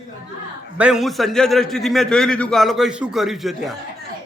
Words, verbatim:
ભાઈ હું સંજય દ્રષ્ટિથી મેં જોઈ લીધું કે આ લોકોએ શું કર્યું છે ત્યાં.